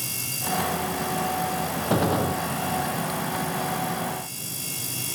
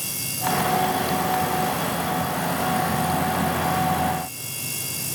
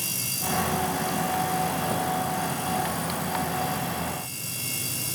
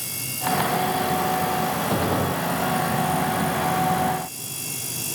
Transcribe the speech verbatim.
(no speech)